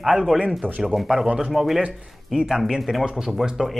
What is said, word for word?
algo lento si lo comparo con otros móviles, y también tenemos por supuesto